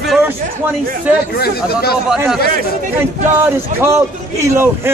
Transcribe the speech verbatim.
verse twenty-six. I don't know about that. And God is called Elohim.